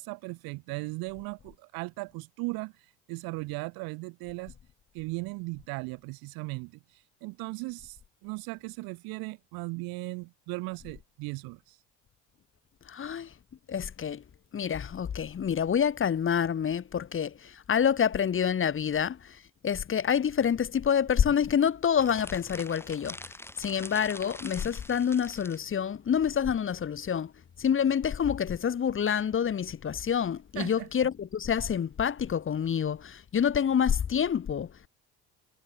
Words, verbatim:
pieza perfecta, es de una alta costura desarrollada a través de telas que vienen de Italia precisamente. Entonces, no sé a qué se refiere, más bien duérmase diez horas. Ay, es que, mira, ok, mira, voy a calmarme porque algo que he aprendido en la vida es que hay diferentes tipos de personas y que no todos van a pensar igual que yo. Sin embargo, me estás dando una solución, no me estás dando una solución, simplemente es como que te estás burlando de mi situación y yo quiero que tú seas empático conmigo. Yo no tengo más tiempo.